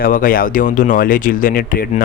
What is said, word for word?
ಆವಾಗ ಯಾವುದೇ ಒಂದು ನಾಲೆಜ್ ಇಲ್ಲದೇ ಟ್ರೇಡ್ನ